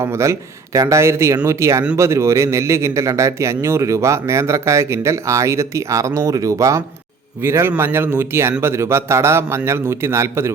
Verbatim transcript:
മുതൽ രണ്ടായിരത്തി എണ്ണൂറ്റി അൻപത് രൂപ വരെ, നെല്ല് കിൻഡൽ രണ്ടായിരത്തി അഞ്ഞൂറ് രൂപ, നേന്ത്രക്കായ കിൻഡൽ ആയിരത്തി അറുന്നൂറ് രൂപ, വിരൽ മഞ്ഞൾ നൂറ്റി അൻപത് രൂപ, തട മഞ്ഞൾ നൂറ്റി നാൽപ്പത് രൂപ.